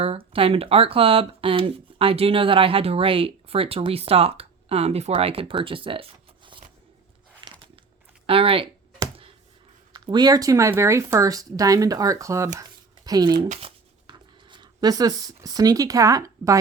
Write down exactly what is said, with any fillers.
Diamond Art Club, and I do know that I had to wait for it to restock um, before I could purchase it. All right. We are to my very first Diamond Art Club painting. This is Sneaky Cat by